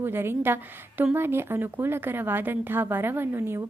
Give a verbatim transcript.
ತುಂಬಾ ಅನುಕೂಲಕರವಾದಂತಹ ವರವನ್ನು ನೀವು